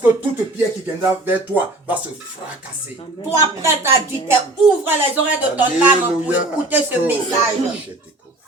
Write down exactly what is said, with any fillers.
que toute pierre qui viendra vers toi va se fracasser. Toi, prête à dire, ouvre les oreilles de ton âme pour écouter ce message.